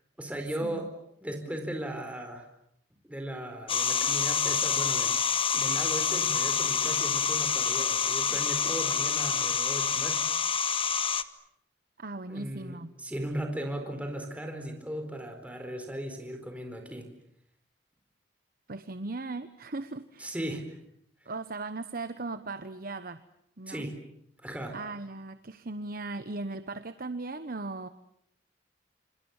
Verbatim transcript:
O sea, Sí. yo después de la de la de la caminata esa, bueno, del del lago ese, me regreso a mi casa y ya me como una parrillada. O sea, yo planeé todo mañana alrededor de comer. Ah, buenísimo. Mm, sí, en un rato ya me voy a comprar las carnes y todo para, para regresar y seguir comiendo aquí. Pues genial. Sí, O sea, van a ser como parrillada, ¿no? sí, ajá. ¡Hala, qué genial! ¿Y en el parque también o...?